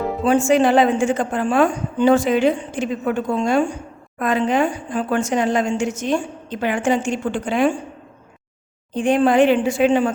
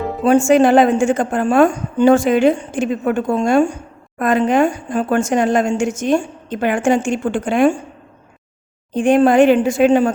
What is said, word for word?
One side நல்லா வெந்ததுக்கப்புறமா இன்னொரு side திருப்பி போட்டுக்கோங்க. பாருங்கள், நமக்கு ஒன் சைடு நல்லா வெந்துருச்சு. இப்போ அடுத்து நான் திருப்பி போட்டுக்கிறேன். இதே மாதிரி ரெண்டு சைடு நம்ம